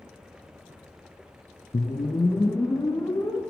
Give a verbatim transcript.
(no speech)